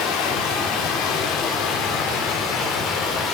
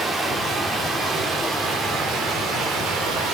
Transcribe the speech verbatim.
(no speech)